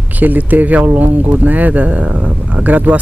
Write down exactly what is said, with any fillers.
que ele teve ao longo, né, da a graduação